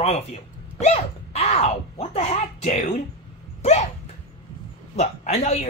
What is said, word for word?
wrong with you? Bloop! Ow! What the heck, dude? Bloop! Look, I know you're